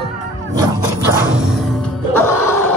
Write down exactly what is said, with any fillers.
(no speech)